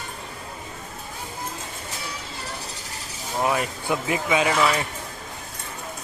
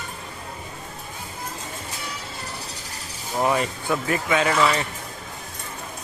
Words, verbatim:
Oh, it's a big parrot.